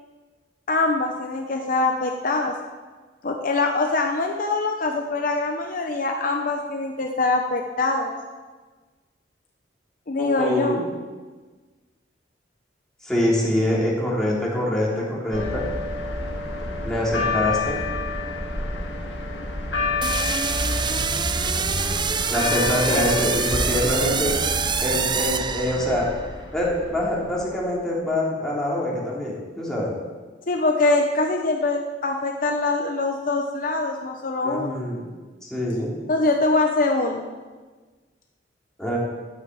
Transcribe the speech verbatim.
ambas tienen que ser afectadas. Porque la, o sea, no en todos los casos, pero en la gran mayoría ambas tienen que estar afectadas. Digo oh. yo. Sí, sí, es, es correcta, es correcta, es correcta. Le aceptaste. La aceptaste a este tipo, porque realmente, eh, eh, eh, o sea, básicamente va a la oveja también, tú sabes. Sí, porque casi siempre afectan la, los dos lados, no solo uno. Mm, sí. Entonces yo te voy a hacer uno. Ah.